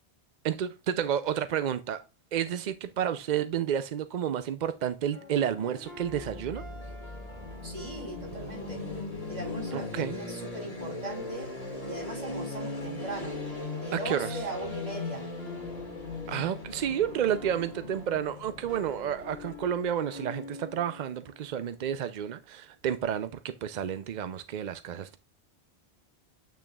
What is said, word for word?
Entonces, te tengo otra pregunta. Es decir, que para ustedes vendría siendo como más importante el, el almuerzo que el desayuno. Sí, totalmente. El almuerzo, la Ok. desayuno es súper importante y además almorzamos temprano, de ¿A qué doce horas? a una y media. Ah, ok, sí, relativamente temprano. Aunque bueno, a- acá en Colombia, bueno, si la gente está trabajando, porque usualmente desayuna temprano, porque pues salen, digamos que de las casas